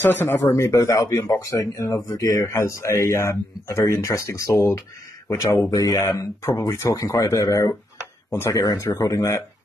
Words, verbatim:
certain other amiibo that I'll be unboxing in another video has a um, a very interesting sword, which I will be um, probably talking quite a bit about once I get around to recording that.